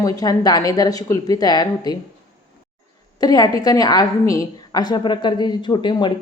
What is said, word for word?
छान दाणेदार अशी कुल्फी तयार होते. तर या ठिकाणी आज मी अशा प्रकारचे जे छोटे मडके